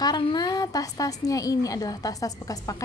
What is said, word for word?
Karena tas-tasnya ini adalah tas-tas bekas pakai